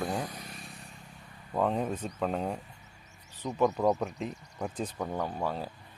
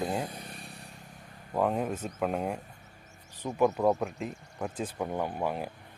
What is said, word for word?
வாங்க விசிட் பண்ணுங்கள். Super property purchase பண்ணலாம் வாங்க.